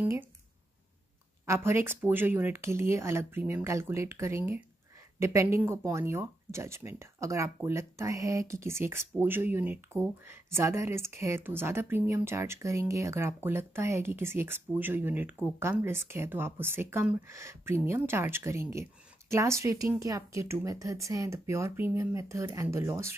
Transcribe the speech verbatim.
आप हर exposure unit के लिए अलग प्रीमियम कैलकुलेट करेंगे डिपेंडिंग अपॉन योर जजमेंट। अगर आपको लगता है कि किसी एक्सपोजर यूनिट को ज़्यादा रिस्क है तो ज़्यादा प्रीमियम चार्ज करेंगे, अगर आपको लगता है कि किसी एक्सपोजर यूनिट को कम रिस्क है तो आप उससे कम प्रीमियम चार्ज करेंगे। क्लास रेटिंग के आपके टू मेथड्स हैं, the pure premium method and the loss